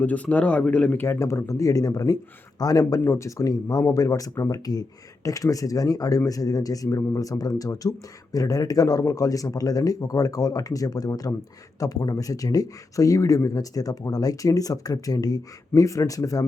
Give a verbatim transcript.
చూస్తున్నారో ఆ వీడియోలో మీకు యాడ్ నెంబర్ ఉంటుంది, ఏడీ నెంబర్ అని. ఆ నెంబర్ని నోట్ చేసుకుని మా మొబైల్ వాట్సాప్ నెంబర్కి టెక్స్ట్ మెసేజ్ కానీ ఆడియో మెసేజ్ కానీ చేసి మీరు మమ్మల్ని సంప్రదించవచ్చు. మీరు డైరెక్ట్గా నార్మల్ కాల్ చేసినా పర్లేదండి. ఒకవేళ కాల్ అటెండ్ చేయకపోతే మాత్రం తప్పకుండా మెసేజ్ చేయండి. సో ఈ వీడియో మీకు నచ్చితే తప్పకుండా లైక్ చేయండి, సబ్స్క్రైబ్ చేయండి. మీ ఫ్రెండ్స్ అండ్ ఫ్యామిలీ